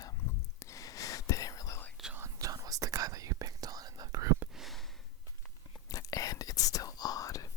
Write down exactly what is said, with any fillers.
um, they didn't really like John. John was the guy that you picked on in the group. And it's still odd